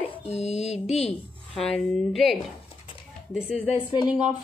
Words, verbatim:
E D, hundred. This is the spelling of